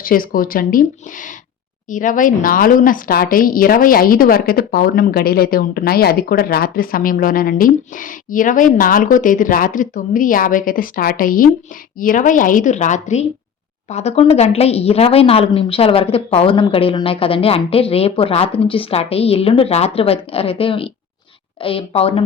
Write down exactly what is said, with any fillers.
చేసుకోవచ్చండి. ఇరవై నాలుగున స్టార్ట్ అయ్యి ఇరవై ఐదు వరకు అయితే పౌర్ణమి గడియలు అయితే ఉంటున్నాయి. అది కూడా రాత్రి సమయంలోనేనండి. ఇరవై నాలుగో తేదీ రాత్రి తొమ్మిది యాభైకి అయితే స్టార్ట్ అయ్యి ఇరవై ఐదు రాత్రి పదకొండు గంటల ఇరవై నాలుగు నిమిషాల వరకు అయితే పౌర్ణమి గడియలు ఉన్నాయి కదండి. అంటే రేపు రాత్రి నుంచి స్టార్ట్ అయ్యి ఎల్లుండి రాత్రి వరకు అయితే పౌర్ణమి